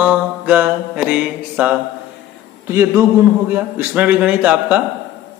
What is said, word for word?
ग रे सा, तो ये दो गुण हो गया। इसमें भी गणित आपका